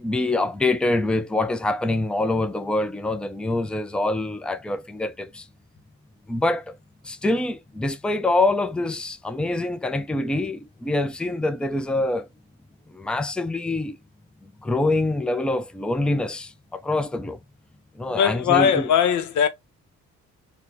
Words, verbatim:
be updated with what is happening all over the world. You know, the news is all at your fingertips. But still, despite all of this amazing connectivity, we have seen that there is a massively growing level of loneliness across the globe. You know, Well, why anxiety. why is that?